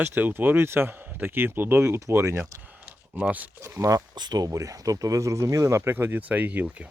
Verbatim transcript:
Бачите, утворюються такі плодові утворення у нас на стовбурі. Тобто ви зрозуміли на прикладі цієї гілки.